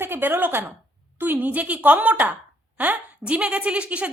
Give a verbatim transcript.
থেকে বেরোলো কেন? তুই নিজে কি কম মোটা? হ্যাঁ, জিমে গেছিলিস কিসের